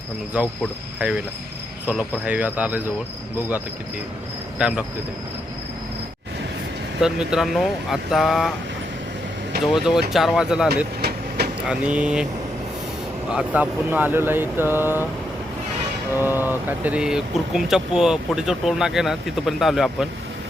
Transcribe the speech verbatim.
आणि जाऊ पुढं हायवेला. सोलापूर हायवे आता आलं जवळ, बघू आता किती टाईम लागतो ते. तर मित्रांनो आता जवळजवळ चार वाजायला आलेत आणि आता आपण आलेलो आहे इथं काहीतरी कुरकुमच्या पो पुढे जो टोल नाका आहे ना तिथंपर्यंत आलो आहे आपण.